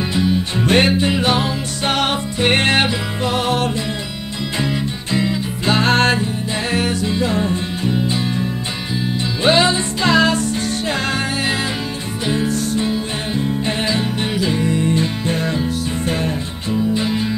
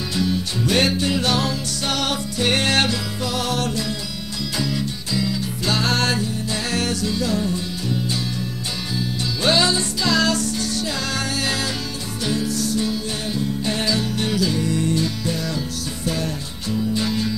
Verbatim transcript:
with the long soft hair falling, flying as it runs. Well, the spices shine, the floats so well, and the ray of bells so fast.